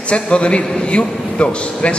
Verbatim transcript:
Set, vodevil, y un, dos, tres.